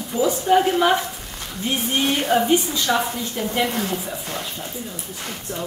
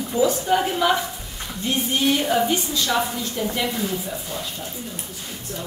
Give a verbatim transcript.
Poster gemacht, wie sie äh, wissenschaftlich den Tempelhof erforscht hat. Genau, das gibt's auch.